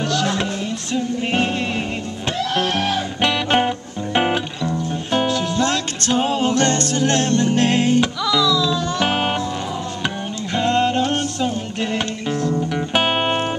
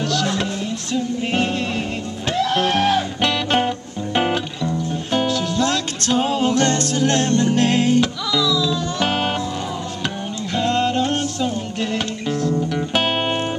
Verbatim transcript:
She's like a tall glass of lemonade, burning hot on some days.